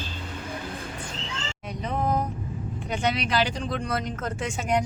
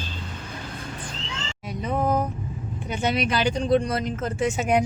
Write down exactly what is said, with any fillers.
Hello, तर आता मी गाडीतून गुड मॉर्निंग करतोय सगळ्यांना.